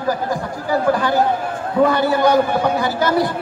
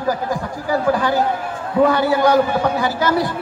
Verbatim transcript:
Sudah kita saksikan pada hari dua hari yang lalu, tepatnya hari Kamis.